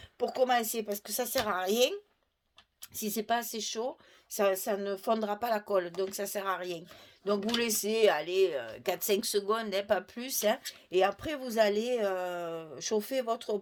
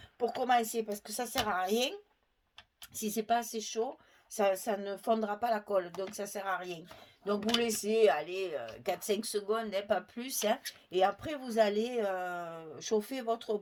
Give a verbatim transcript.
pour commencer, parce que ça ne sert à rien. Si ce n'est pas assez chaud, ça, ça ne fondra pas la colle, donc ça ne sert à rien. Donc vous laissez, allez, euh, quatre à cinq secondes, hein, pas plus. Hein, et après, vous allez euh, chauffer votre